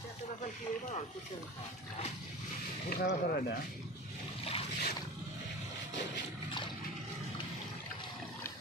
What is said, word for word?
ada.